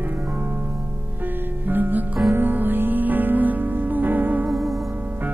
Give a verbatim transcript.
Nung ako ay